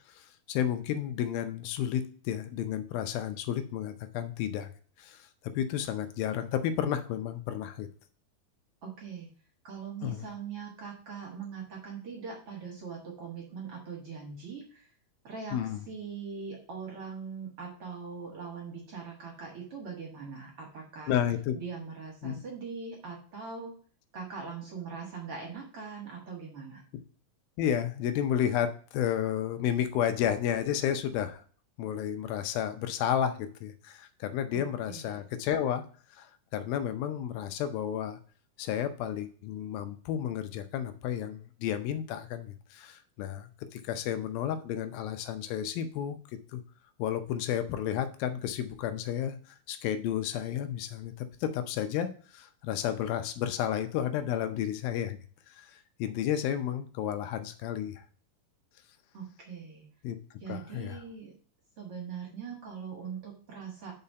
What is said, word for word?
Saya mungkin dengan sulit ya, dengan perasaan sulit mengatakan tidak. Tapi itu sangat jarang, tapi pernah memang pernah gitu. Oke, kalau Mmm. misalnya Kakak mengatakan tidak pada suatu komitmen atau janji, Mhm. reaksi orang atau lawan bicara Kakak itu bagaimana? Apakah Nah itu, dia merasa mmm. sedih atau Kakak langsung merasa nggak enakan atau gimana? Iya, jadi melihat, eee, mimik wajahnya aja saya sudah mulai merasa bersalah gitu ya. Karena dia merasa Oke. kecewa, karena memang merasa bahwa saya paling mampu mengerjakan apa yang dia minta kan gitu. Nah, ketika saya menolak dengan alasan saya sibuk gitu, walaupun saya perlihatkan kesibukan saya, schedule saya misalnya, tapi tetap saja rasa beras bersalah itu ada dalam diri saya gitu. Intinya saya memang kewalahan sekali ya. Oke, Itu Kak, jadi iya. sebenarnya kalau untuk perasa